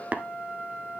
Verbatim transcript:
(no speech)